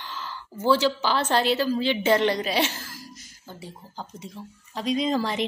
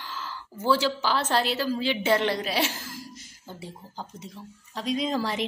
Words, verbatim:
वो जब पास आ रही है तो मुझे डर लग रहा है। और देखो आपको दिखाऊं, अभी भी हमारे